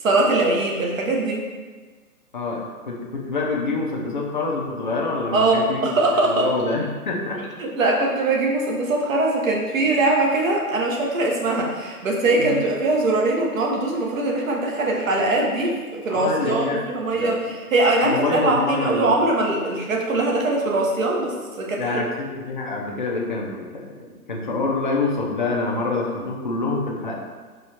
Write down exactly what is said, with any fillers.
صلاة العيد الحاجات دي. اه كنت كنت بقى بتجيب مسدسات خرز وانت صغيرة ولا ما كانش اه ليكي في الجو ده؟ لا كنت بجيب مسدسات خرز، وكان في لعبة كده انا مش فاكرة اسمها، بس هي كانت بتبقى فيها زرارين وبنقعد ندوس، المفروض ان احنا ندخل الحلقات دي في اه اللي العصيان هي فيها مية. هي اي نعم كانت المية لعبة عقيمة قوي، المية عمر ما ال- الحاجات كلها دخلت في العصيان، بس كانت لا انا حلوة. كسبت فيها قبل كده، ده كان كان شعور لا يوصف. ده انا مرة دخلتهم كلهم في الحلقة.